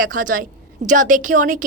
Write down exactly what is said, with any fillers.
দেখা যায়, যা দেখে অনেকে